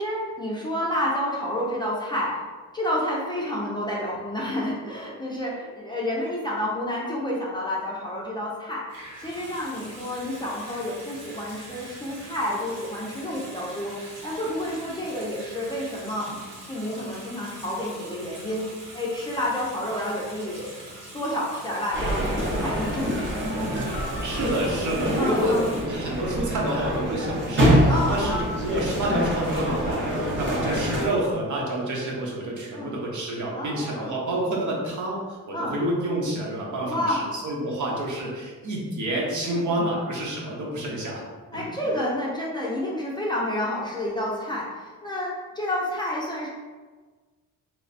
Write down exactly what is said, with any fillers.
你说辣椒炒肉这道菜，这道菜非常能够代表湖南，就是呃人们一想到湖南就会想到辣椒炒肉这道菜。其实像你说你小时候也不喜欢吃蔬菜，就喜欢吃肉比较多，哎，会不会说这个也是为什么父母可能经常炒给你的原因？哎，吃辣椒炒肉，然后也可以多少吃点辣椒，是的，是的，因为我很多蔬菜的话我都喜欢吃，但是因为吃辣椒炒肉嘛，那么这是肉和辣椒这些东西我就全部都会吃掉，并且的话，包括那个汤我都会嗯，用用起来来拌饭吃，哇，所以的话就是一碟清光了，就是什么都不剩下。哎，这个那真的一定是非常非常好吃的一道菜。那这道菜算是